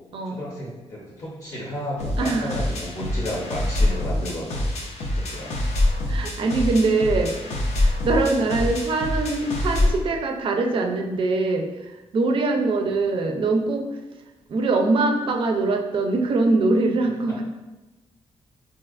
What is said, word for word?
어. 초등학생 때부터 톱질 하나도 안 해 가지고 못질하고 아침을 만들거나 그랬더라고요. 아니 근데 너랑 나랑 사는 산 시대가 다르지 않는데 노래한 거는 넌 꼭 우리 엄마 아빠가 놀았던 그런 놀이를 한 것 같아.